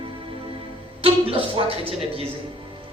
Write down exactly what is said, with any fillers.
Toute notre foi chrétienne est biaisée.